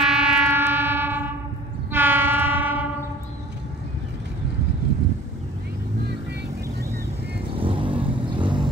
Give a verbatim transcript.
(no speech)